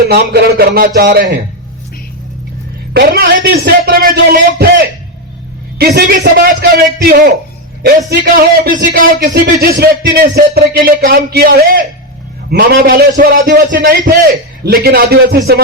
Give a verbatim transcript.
नामकरण करना चाह रहे हैं। करना है जिस क्षेत्र में जो लोग थे, किसी भी समाज का व्यक्ति हो, एससी का हो, ओबीसी का हो, किसी भी जिस व्यक्ति ने क्षेत्र के लिए काम किया है, मामा बालेश्वर आदिवासी नहीं थे, लेकिन आदिवासी समाज